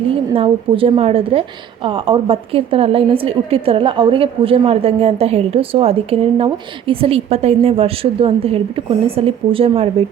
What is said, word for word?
ಇಲ್ಲಿ ನಾವು ಪೂಜೆ ಮಾಡಿದ್ರೆ ಅವ್ರು ಬದುಕಿರ್ತಾರಲ್ಲ, ಇನ್ನೊಂದ್ಸಲಿ ಹುಟ್ಟಿರ್ತಾರಲ್ಲ ಅವರಿಗೆ ಪೂಜೆ ಮಾಡ್ದಂಗೆ ಅಂತ ಹೇಳಿದ್ರು. ಸೊ ಅದಕ್ಕೆ ನಾವು ಈ ಸಲ ಇಪ್ಪತ್ತೈದನೇ ವರ್ಷದ್ದು ಅಂತ ಹೇಳಿಬಿಟ್ಟು ಕೊನೆ ಸಲ ಪೂಜೆ ಮಾಡಿಬಿಟ್ಟು